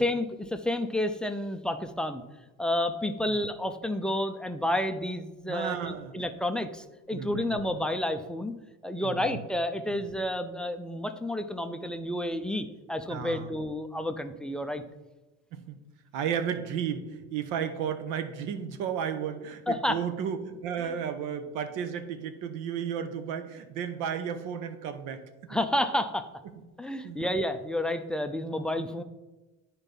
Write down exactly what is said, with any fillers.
Same, it's the same case in Pakistan. Uh, people often go and buy these uh, e- Ah, electronics, including the mobile iPhone. Uh, you're right, uh, it is uh, uh, much more economical in U A E as compared ah. to our country. You're right. I have a dream. If I got my dream job, I would go to uh, uh, purchase a ticket to the U A E or Dubai, then buy a phone and come back. Yeah, yeah, you're right. Uh, these mobile phones.